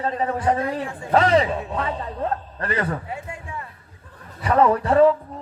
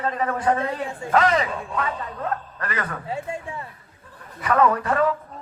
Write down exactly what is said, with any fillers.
গাড়ি গাড়ি বসা দিলি হ্যাঁ ভাই যাই গো এদিকে এসো এই যাই যা শালা ওই ধারো